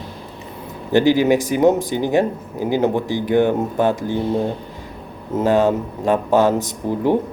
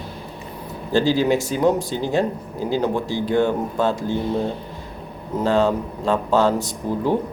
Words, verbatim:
Jadi di maksimum sini kan, ini nombor tiga, empat, lima, enam, lapan, sepuluh.